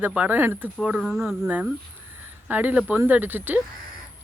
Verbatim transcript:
இந்த படம் எடுத்து போடணும்னு இருந்தேன். அடியில் பொந்தடிச்சிட்டு